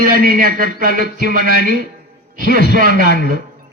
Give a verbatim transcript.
नेण्याकरता लक्ष्मणाने हे स्वांग आणलं.